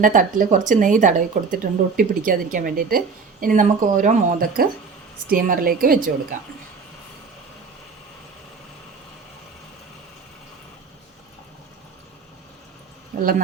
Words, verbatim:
എൻ്റെ തട്ടിൽ കുറച്ച് നെയ്യ് തടവി കൊടുത്തിട്ടുണ്ട് ഒട്ടി പിടിക്കാതിരിക്കാൻ വേണ്ടിയിട്ട്. ഇനി നമുക്ക് ഓരോ മോദക്ക് സ്റ്റീമറിലേക്ക് വെച്ച് കൊടുക്കാം. വെള്ളം